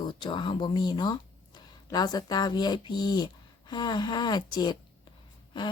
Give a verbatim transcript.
ตัวจอเฮาบ่มีเนาะเราสตาร์ วี ไอ พี ห้าห้าเจ็ด